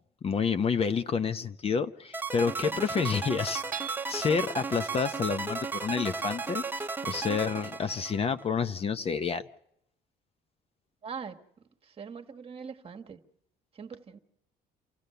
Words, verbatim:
muy, muy bélico en ese sentido. Pero, ¿qué preferirías? ¿Ser aplastada hasta la muerte por un elefante o ser asesinada por un asesino serial? Ay, ser muerta por un elefante. Cien por ciento.